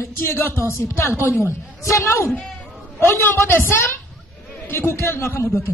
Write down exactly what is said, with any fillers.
Tiga to hospital konyol. Sem naun. Onyombo de sem. Kikukel makamudoke.